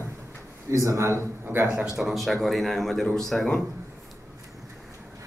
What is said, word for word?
üzemel a gátlástalanság arénája Magyarországon.